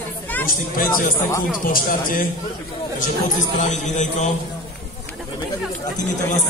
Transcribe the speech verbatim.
Už tých päť sekúnd po štarte, takže poďte spraviť videjko. A tým je to vlastne